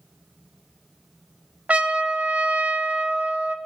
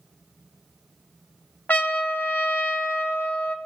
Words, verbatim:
(no speech)